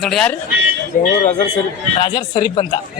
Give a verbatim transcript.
ಯಾರು Roger Sharif Roger Sharif ಅಂತ